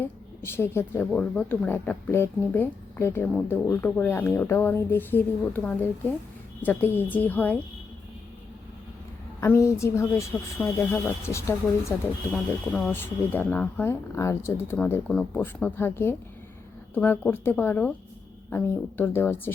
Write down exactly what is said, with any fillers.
সেই ক্ষেত্রে বলবো তোমরা একটা প্লেট নিবে, প্লেটের মধ্যে উল্টো করে আমি ওটাও আমি দেখিয়ে দিব তোমাদেরকে যাতে ইজি হয়। আমি ইজিভাবে সবসময় দেখাবার চেষ্টা করি যাতে তোমাদের কোনো অসুবিধা না হয়। আর যদি তোমাদের কোনো প্রশ্ন থাকে তোমরা করতে পারো, আমি উত্তর দেওয়ার চেষ্টা